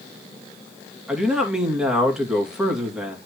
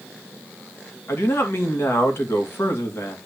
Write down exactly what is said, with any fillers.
I do not mean now to go further than